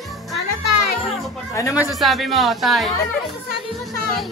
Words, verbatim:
Ano, Tay? Ano masasabi mo, Tay? Ano masasabi mo, Tay?